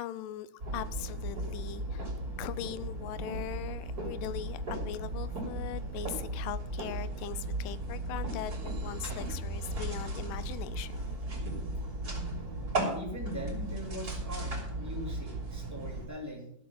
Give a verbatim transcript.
Um, absolutely. Clean water, readily available food, basic healthcare, things we take for granted once luxuries beyond imagination. Even then, there was art, music, storytelling.